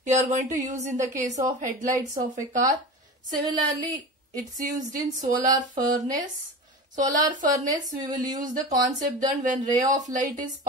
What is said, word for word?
we are going to use in the case of headlights of a car. Similarly, it's used in solar furnace. Solar furnace, we will use the concept that when ray of light is